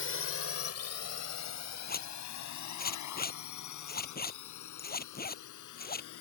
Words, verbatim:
(no speech)